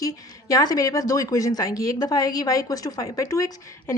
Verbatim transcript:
कि यहाँ से मेरे पास दो इक्वेशंस आएंगी, एक दफ़ा आएगी y equals to five by two x and